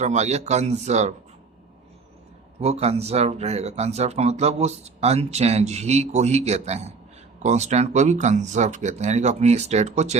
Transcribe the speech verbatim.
Term आ गया conserve, वो conserve रहेगा। कंजर्व का मतलब वो अनचेंज ही को ही कहते हैं, कांस्टेंट को भी कंजर्व कहते हैं, यानी कि अपनी स्टेट को चेंज